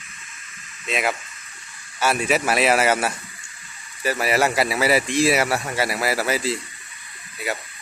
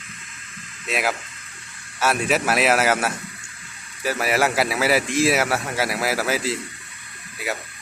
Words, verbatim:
นี่ครับอ่านที่เซ็ตมาแล้วนะครับนะเซ็ตมาแล้วร่างกันยังไม่ได้ตีนะครับนะร่างกันยังไม่ได้ทำให้ตีนี่ครับ